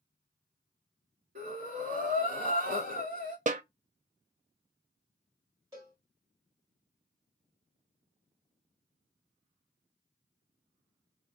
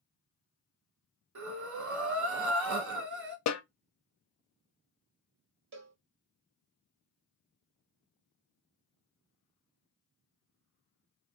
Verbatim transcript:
(no speech)